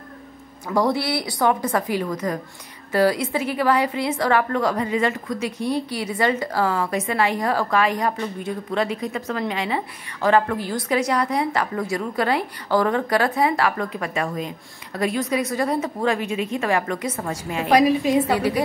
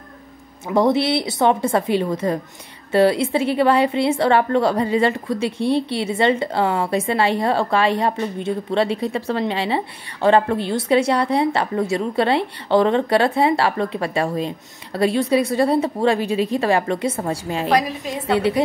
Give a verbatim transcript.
बहुत ही सॉफ्ट सा फील होता है। तो इस तरीके के बाहर फ्रेंड्स, और आप लोग अब रिजल्ट खुद देखिए कि रिजल्ट कैसे आई है और का आई है। आप लोग वीडियो को पूरा देखें तब समझ में आए ना। और आप लोग यूज़ करे चाहते हैं तो आप लोग जरूर करें, और अगर करत हैं तो आप लोग के पता हुए, अगर यूज़ करे सोचते हैं तो पूरा वीडियो देखिए तब आप लोग के समझ में आए। Finally friends